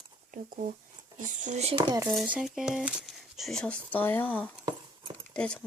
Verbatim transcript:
그리고 이쑤시개를 세 개 주셨어요. 네,